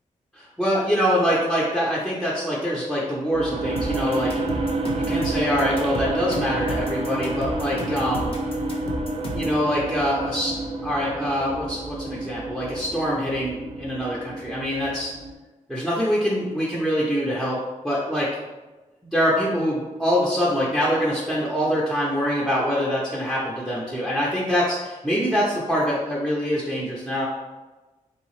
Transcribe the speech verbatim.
Well, you know, like like that I think that's like there's like the wars and things, you know, like you can say, "Alright, well, that does matter to everybody," but like, um, you know, like, uh, a s alright, uh, what's what's an example? Like a storm hitting in another country. I mean, that's there's nothing we can we can really do to help, but like there are people who all of a sudden, like now they're gonna spend all their time worrying about whether that's gonna happen to them too. And I think that's maybe that's the part of it that really is dangerous. Now